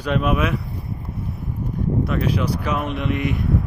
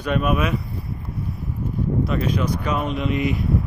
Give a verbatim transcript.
Zajímavé. Tak ještě skalný